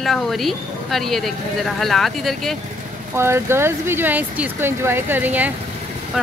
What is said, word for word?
हो रही। और ये देखें ज़रा हालात इधर के, और गर्ल्स भी जो हैं इस चीज़ को एंजॉय कर रही हैं। और